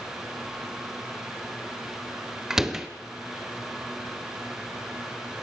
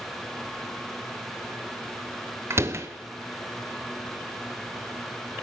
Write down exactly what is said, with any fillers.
(no speech)